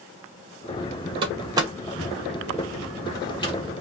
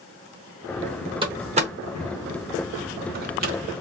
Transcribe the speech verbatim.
(no speech)